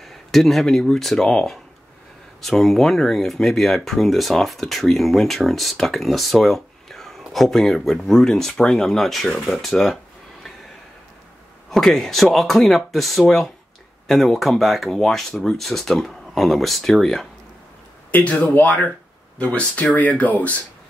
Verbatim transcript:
didn't have any roots at all. So I'm wondering if maybe I pruned this off the tree in winter and stuck it in the soil, hoping it would root in spring. I'm not sure, but uh, okay, so I'll clean up the soil and then we'll come back and wash the root system on the wisteria. Into the water the wisteria goes.